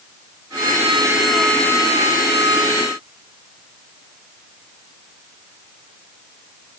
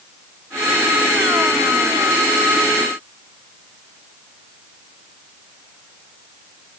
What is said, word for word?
(no speech)